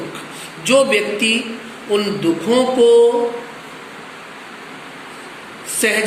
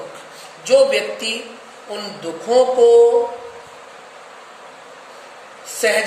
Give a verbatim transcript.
जो व्यक्ति उन दुखों को सहज